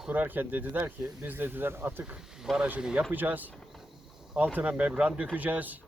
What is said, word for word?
kurarken dediler ki biz dediler atık barajını yapacağız. Altına membran dökeceğiz.